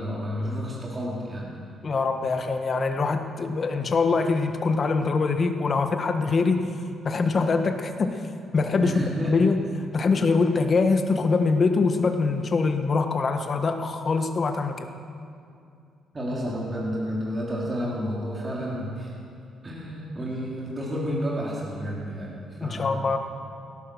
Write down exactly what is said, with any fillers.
بشوفك استقمت يعني. يا رب يا اخي، يعني الواحد ان شاء الله اكيد تكون اتعلم من التجربه دي. ولو هفيد حد غيري، ما تحبش واحد قدك ما تحبش وانت اجنبيه، ما تحبش غير وانت جاهز تدخل باب من بيته، وسيبك من شغل المراهقه والعيال الصغيره ده خالص، اوعى تعمل كده. خلاص انا بجد بجد بدأت اقتنع بالموضوع فعلا. والدخول من الباب احسن بجد يعني ف ان شاء الله.